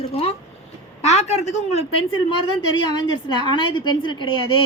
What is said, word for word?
இருக்கும். பார்க்கறதுக்கு உங்களுக்கு பென்சில் மாதிரி தான் தெரியும் அவெஞ்சர்ஸில், ஆனால் இது பென்சில் கிடையாது.